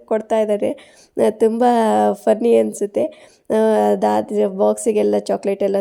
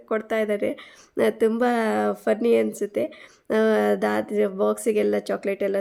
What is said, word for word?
ಕೊಡ್ತಾ ಇದ್ದಾರೆ. ತುಂಬ ಫನ್ನಿ ಅನಿಸುತ್ತೆ. ಅದಾದ ಬಾಕ್ಸಿಗೆಲ್ಲ ಚಾಕ್ಲೇಟ್ ಎಲ್ಲ